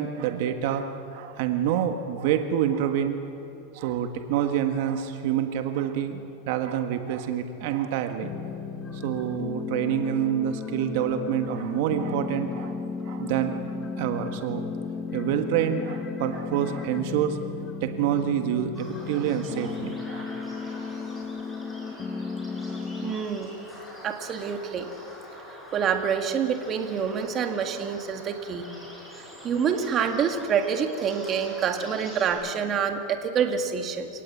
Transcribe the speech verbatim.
the data and know where to intervene. So technology enhances human capability rather than replacing it entirely. So training and the skill development are more important than ever. So a well-trained workforce ensures technology is used effectively and safely. Hmm, absolutely. Collaboration between humans and machines is the key. Humans handle strategic thinking, customer interaction, and ethical decisions,